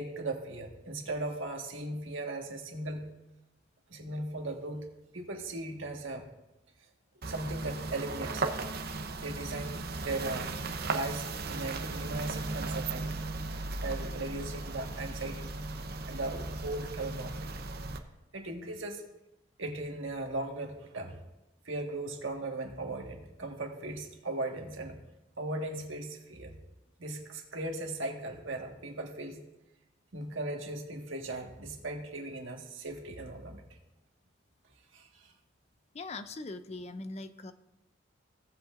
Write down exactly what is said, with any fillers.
to the fear. Instead of uh, seeing fear as a single signal for the growth, people see it as a something that eliminates it. They design their uh, lives in a minimizing uncertainty and reducing the anxiety and the whole term of it. It increases it in a longer term. Fear grows stronger when avoided. Comfort feeds avoidance, and avoidance feeds fear. This creates a cycle where people feel encourageously fragile despite living in a safety environment. Yeah, absolutely. I mean, like, uh,